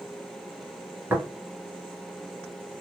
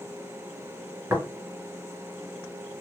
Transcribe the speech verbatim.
(no speech)